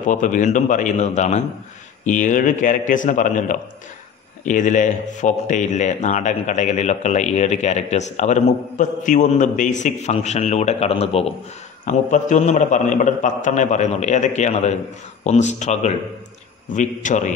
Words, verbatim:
അപ്പോൾ ഇപ്പോൾ വീണ്ടും പറയുന്നത് എന്താണ്, ഈ ഏഴ് ക്യാരക്ടേഴ്സിനെ പറഞ്ഞല്ലോ, ഏതിലെ ഫോക്ക് ടെയിലിലെ നാടൻ കഥകളിലൊക്കെ ഉള്ള ഏഴ് ക്യാരക്ടേഴ്സ്, അവർ മുപ്പത്തി ഒന്ന് ബേസിക് ഫങ്ഷനിലൂടെ കടന്നു പോകും. ആ മുപ്പത്തി ഒന്ന് ഇവിടെ പറഞ്ഞു, ഇവിടെ പത്തെണ്ണേ പറയുന്നുള്ളൂ. ഏതൊക്കെയാണത്? ഒന്ന് സ്ട്രഗിൾ, വിക്ടറി,